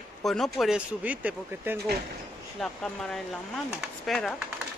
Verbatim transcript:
Pues no puedes subirte porque tengo la cámara en la mano. Espera.